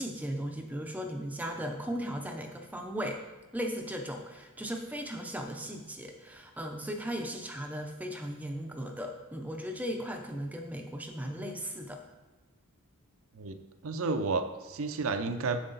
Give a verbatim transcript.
细节的东西，比如说你们家的空调在哪个方位，类似这种就是非常小的细节。嗯，所以他也是查得非常严格的。嗯，我觉得这一块可能跟美国是蛮类似的。嗯，但是我新西兰应该